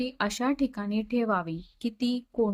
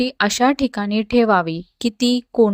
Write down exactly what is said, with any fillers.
अशा ठिकाणी ठेवावी की ती कोण